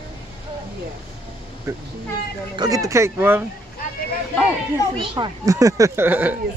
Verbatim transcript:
Go get the cake, Marvin. Oh, yes, in the car.